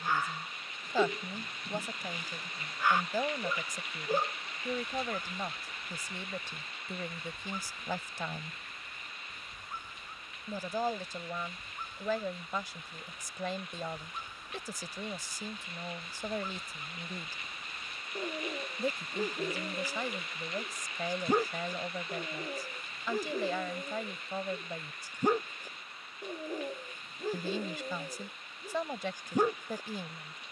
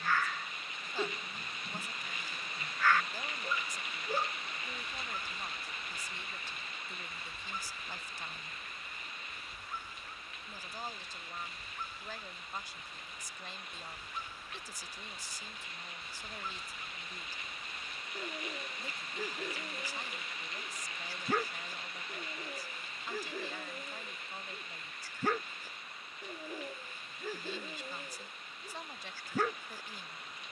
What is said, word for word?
Fatma was appointed and though not executed, he recovered not his liberty during the king's lifetime. "Not at all, little one," rather impatiently exclaimed the other. Little Citrinus seemed to know so very little indeed. They keep increasing the size of the wet scaly shell over their heads until they are entirely covered by it. In the English Council, some objected that England